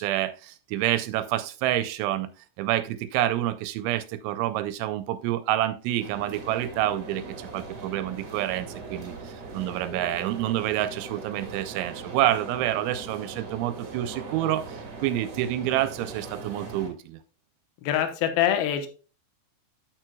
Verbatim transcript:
diversi dal fast fashion e vai a criticare uno che si veste con roba, diciamo, un po' più all'antica, ma di qualità, vuol dire che c'è qualche problema di coerenza e quindi non dovrebbe non non dovrebbe darci assolutamente senso. Guarda, davvero adesso mi sento molto più sicuro, quindi ti ringrazio, sei stato molto utile. Grazie a te e